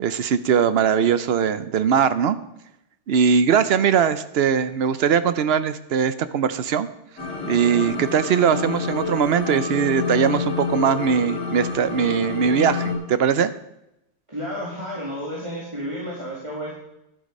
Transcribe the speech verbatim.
ese sitio maravilloso de, del mar, ¿no? Y gracias, mira, este, me gustaría continuar este, esta conversación. ¿Y qué tal si lo hacemos en otro momento y así detallamos un poco más mi, mi, esta, mi, mi viaje? ¿Te parece? Claro, Jairo, no dudes en escribirme, sabes que voy